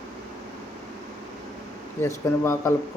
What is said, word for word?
వేసుకొని బాగా కలుపుకో